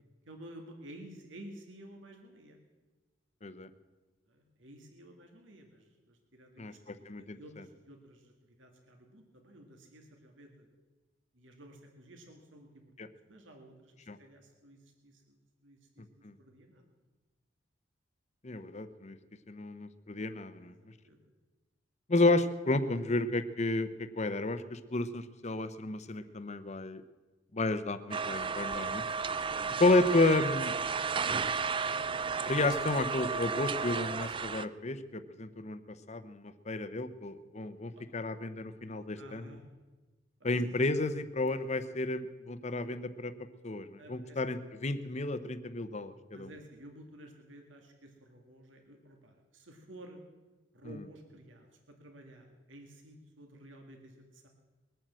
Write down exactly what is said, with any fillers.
Que é uma, uma aí, aí sim é uma mais-valia. Pois é. Aí sim é uma mais-valia, mas, mas tirando Não, acho isso que vai ser muito e outras, interessante. e outras atividades que há no mundo também, onde a ciência realmente e as novas tecnologias são, são muito Yeah. importantes, mas há outras que se Já. calhar se não existisse, se não existisse não se Uhum. perdia nada. Sim, é verdade, se não existisse não, não se perdia nada, não é? Mas, Exatamente. mas eu acho que pronto, vamos ver o que, é que, o que é que vai dar. Eu acho que a exploração espacial vai ser uma cena que também vai, vai ajudar muito, vai, vai mudar muito. E qual é a tua hum, reação àqueles robôs que o Elon Musk agora fez, que apresentou no ano passado, numa feira dele, que vão, vão ficar à venda no final deste ano, Aham. para empresas e para o ano vai ser, vão estar à venda para, para pessoas, não é? Vão É custar assim, entre vinte mil a trinta mil dólares cada mas é um. assim, eu muito honestamente acho que esses robôs, é, eu- repara, se for Hum, robôs criados para trabalhar em sítios onde realmente a gente sabe.